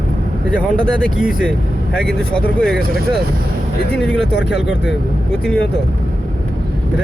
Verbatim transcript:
এই যে হন্ডাতে এতে কী হয়েছে, হ্যাঁ কিন্তু সতর্ক হয়ে গেছে, দেখছো? এই জিনিসগুলো তো আর খেয়াল করতে হবে প্রতিনিয়ত।